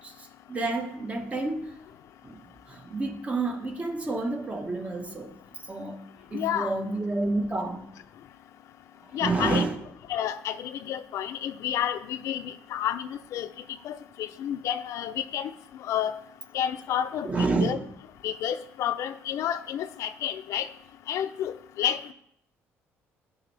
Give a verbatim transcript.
That that time we can we can solve the problem also. Or if Yeah, uh, we are in calm. yeah, I uh, agree with your point. If we are, we will be calm in a s- critical situation, then uh, we can uh, can solve a bigger biggest problem in a in a second, right? And true, like